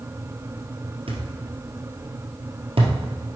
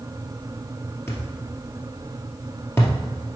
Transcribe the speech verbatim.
(no speech)